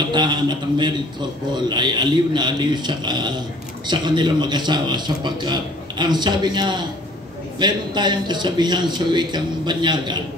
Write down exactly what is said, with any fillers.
Tahan at ang married couple ay aliw na aliw sa, ka, sa kanilang mag-asawa sapagkat ang sabi nga, meron tayong kasabihan sa wikang Banyaga,